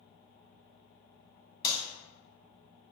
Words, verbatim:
(no speech)